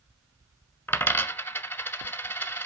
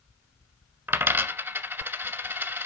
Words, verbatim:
(no speech)